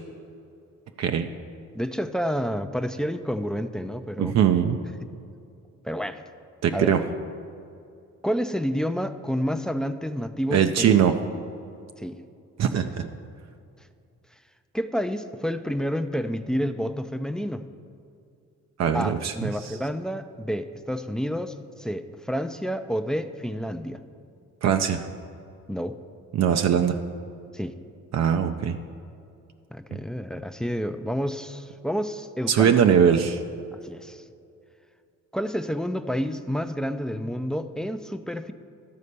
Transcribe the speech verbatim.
Ok. De hecho, está, pareciera incongruente, ¿no? Pero, Ujú. pero bueno, Te a creo. ver. ¿Cuál es el idioma con más hablantes nativos El en el mundo? chino. Sí. ¿Qué país fue el primero en permitir el voto femenino? A ver, A, Nueva opciones. Zelanda, B, Estados Unidos, C, Francia o D, Finlandia. Francia. No, Nueva Zelanda. sí. Ah, ok. Ok, eh, así vamos, vamos Subiendo educándonos. nivel. Así es. ¿Cuál es el segundo país más grande del mundo en superficie?